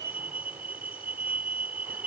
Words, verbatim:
(no speech)